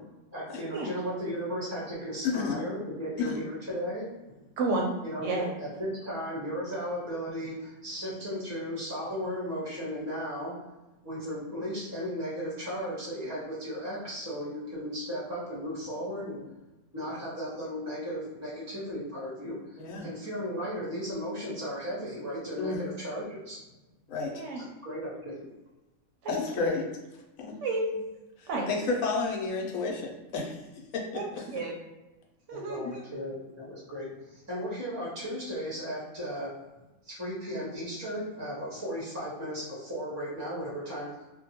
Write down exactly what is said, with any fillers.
you know, do you know what the universe had to conspire to get you here today? Go on. You know, yeah. At this time, your fallibility, sift them through, saw the word emotion, and now we've released any negative charge that you had with your ex, so you can step up and move forward and not have that little negative negativity part of you. Yeah. And feeling lighter, these emotions are heavy, right? They're mm. negative charges. Right. Yeah. Great update. That's great. Thanks. Thanks for following your intuition. Yeah. That was great. And we're here on Tuesdays at uh, three p m Eastern, uh, about forty-five minutes before right now, whatever time